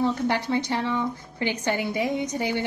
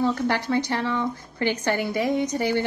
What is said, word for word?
Welcome back to my channel. Pretty exciting day. Today we got